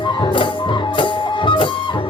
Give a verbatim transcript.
Thank you.